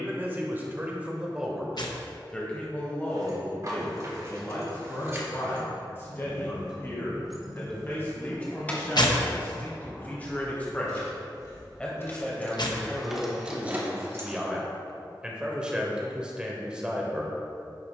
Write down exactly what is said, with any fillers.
Even as he was turning from the bulwarks, there came a lull in the wind. The lights burned bright and steady on the pier, and the face leaped from the shadows distinct in feature and expression. Ethne sat down in a corner of the poop and looked at the isle, and Feversham took his stand beside her.